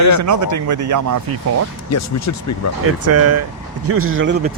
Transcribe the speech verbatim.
There's another thing with the Yamaha V four. Yes, we should speak about it. It, uh, it uses a little bit